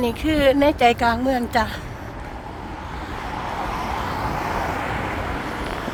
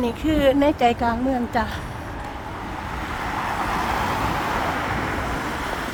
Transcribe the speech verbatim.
นี่คือในใจกลางเมืองจ้ะ